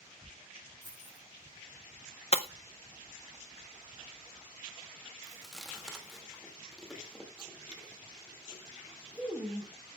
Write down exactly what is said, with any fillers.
(no speech)